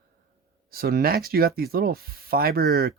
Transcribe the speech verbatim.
So next you got these little fiber